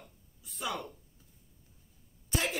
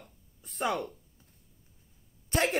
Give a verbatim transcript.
So, take